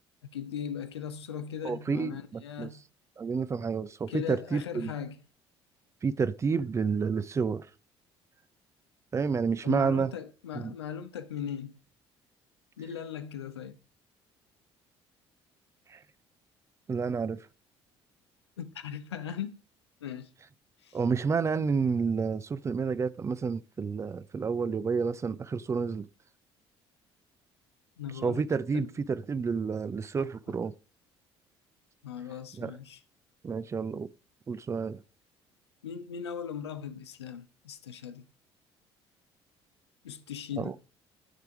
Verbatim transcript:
اكيد دي يبقى كده الصورة كده هو يبقى في معناها ان بس هي بس عايزين نفهم حاجة، بس هو في كده ترتيب اخر لل- حاجة. في ترتيب لل- للصور، فاهم؟ يعني مش معنى. معلومتك مع... معلومتك منين؟ مين اللي قال لك كده طيب؟ اللي أنا عارفها، انت عارفها يعني؟ ماشي. هو مش معنى يعني إن ال- صورة الأميرة جاية في- مثلا في, ال- في الأول، يبقى هي مثلا آخر صورة نزلت. انا بس هو في بقول ترتيب في ترتيب لل- للصور في القرآن. خلاص لا، ماشي. ماشي، يلا قول قول سؤال. مين مين أول امرأة في الإسلام استشهدت؟ استشهدت. أو